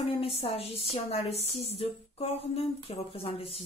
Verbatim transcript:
Premier message, ici on a le six de corne qui représente le six